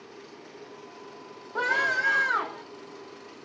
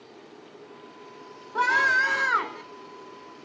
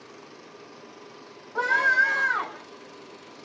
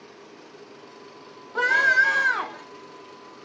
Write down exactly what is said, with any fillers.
(no speech)